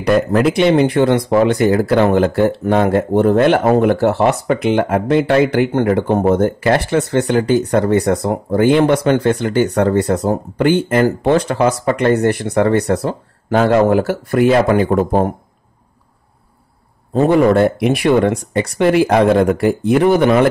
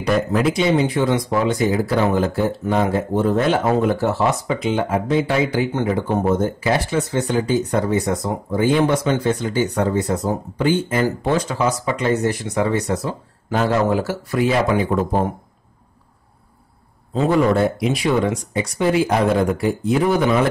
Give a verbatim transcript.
Mediclaim insurance policy எடுக்கிறவங்களுக்கு நாங்கள் ஒருவேளை அவங்களுக்கு ஹாஸ்பிட்டலில் அட்மிட் ஆகி ட்ரீட்மெண்ட் எடுக்கும்போது cashless facility சர்வீசஸும் reimbursement facility சர்வீசஸும் pre and post hospitalisation சர்வீசஸும் நாங்கள் அவங்களுக்கு ஃப்ரீயாக பண்ணி கொடுப்போம். உங்களோட இன்சூரன்ஸ் எக்ஸ்பைரி ஆகிறதுக்கு இருபது நாளுக்கு